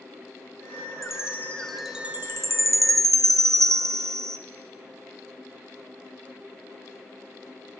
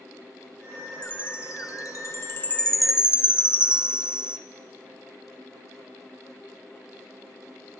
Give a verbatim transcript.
(no speech)